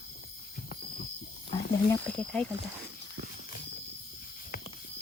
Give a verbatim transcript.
เดี๋ยวยักไปใกล้ๆก่อนจ้ะ